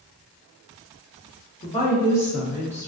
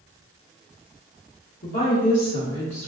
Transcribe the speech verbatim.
By his side